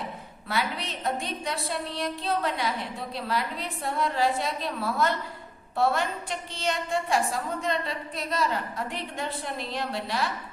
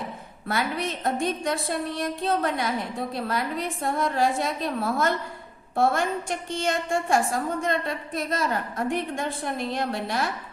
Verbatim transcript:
मांडवी अधिक दर्शनीय क्यों बना है? तो कि मांडवी शहर, राजा के महल, पवन चक्कियां तथा समुद्र तट के कारण अधिक दर्शनीय बना